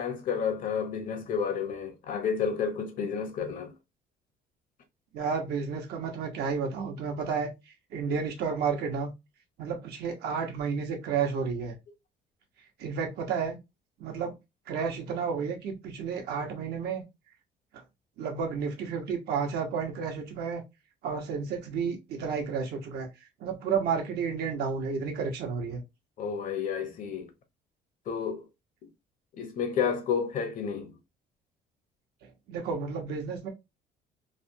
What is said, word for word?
Finance कर रहा था बिजनेस के बारे में, आगे चलकर कुछ बिजनेस करना था। यार बिजनेस का मैं तुम्हें क्या ही बताऊं, तुम्हें पता है इंडियन स्टॉक मार्केट ना मतलब पिछले आठ महीने से क्रैश हो रही है। इनफैक्ट पता है मतलब क्रैश इतना हो गई है कि पिछले आठ महीने में लगभग निफ्टी फिफ्टी पाँच हजार पॉइंट क्रैश हो चुका है और सेंसेक्स भी इतना ही क्रैश हो चुका है। मतलब पूरा मार्केट ही इंडियन डाउन है, इतनी करेक्शन हो रही है। ओ भाई आई सी। तो इसमें क्या स्कोप है कि नहीं? देखो मतलब बिजनेस में